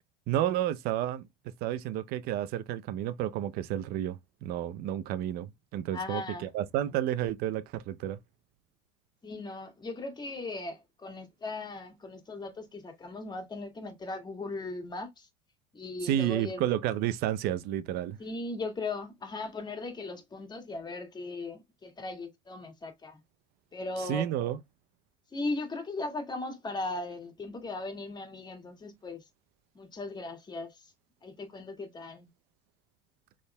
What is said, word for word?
No, no, estaba, estaba diciendo que queda cerca del camino, pero como que es el río, no, no un camino. Entonces como que queda Ah, bastante alejadito de la carretera. sí, no. Yo creo que con esta, con estos datos que sacamos me voy a tener que meter a Google Maps y Sí, luego y ir. colocar distancias, literal. Sí, yo creo. Ajá, poner de que los puntos y a ver qué, qué trayecto me saca. Sí, Pero no. sí, yo creo que ya sacamos para el tiempo que va a venir mi amiga, entonces pues muchas gracias. Ahí te cuento qué tal.